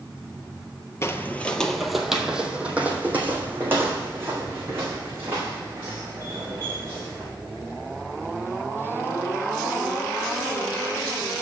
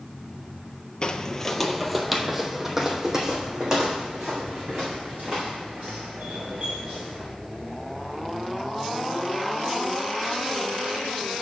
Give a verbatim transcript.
(no speech)